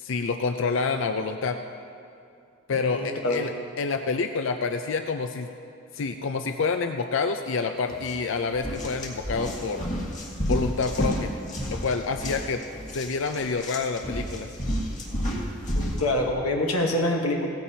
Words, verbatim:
si lo controlaran a voluntad. Pero en, en, en la película parecía como si, si, como si fueran invocados y a la par, y a la vez que fueran invocados por voluntad propia, lo cual hacía que se viera medio rara la película. Claro, como que hay muchas escenas en película